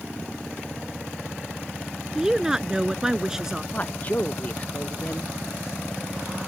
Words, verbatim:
Do you not know what my wishes are? By Jove, we have told him.